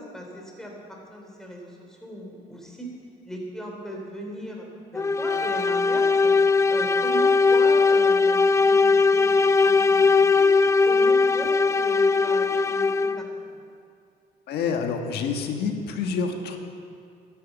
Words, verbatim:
se passe? Est-ce qu'à partir de ces réseaux sociaux ou, ou sites, les clients peuvent venir vers toi et à l'inverse, euh, comment toi, euh, tu, comment toi tu, tu, tu, tu, Ouais, alors j'ai essayé plusieurs trucs.